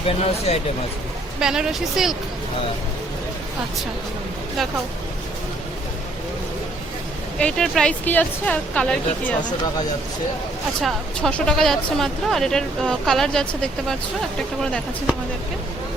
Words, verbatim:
Banarasi item আছে। Banarasi silk? হ্যাঁ। আচ্ছা দেখাও। এইটার প্রাইস কি যাচ্ছে আর কালার কি কি যাচ্ছে? ছশো টাকা যাচ্ছে। আচ্ছা ছশো টাকা যাচ্ছে মাত্র। আর এটার কালার যাচ্ছে দেখতে পাচ্ছ, একটা একটা করে দেখাচ্ছি তোমাদেরকে।